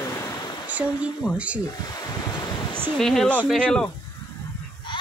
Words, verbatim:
收音模式。Say hello, say hello.